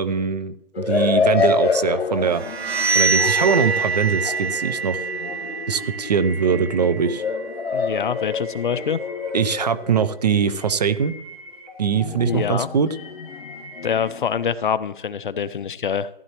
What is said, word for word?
Ähm, die Wendel auch sehr von der, von der Dings. Ich habe noch ein paar Wendel-Skins, die ich noch diskutieren würde, glaube ich. Ja, welche zum Beispiel? Ich habe noch die Forsaken. Die finde ich noch ja. ganz gut. Der, vor allem der Raben finde ich ja, den finde ich geil.